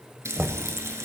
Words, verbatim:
(no speech)